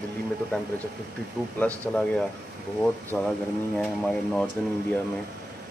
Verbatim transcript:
दिल्ली में तो टेम्परेचर बावन प्लस चला गया। बहुत ज़्यादा गर्मी है हमारे नॉर्दर्न इंडिया में।